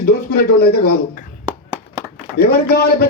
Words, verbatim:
దోచుకునేటోళ్ళు అయితే కాదు. ఎవరికి కావాలి?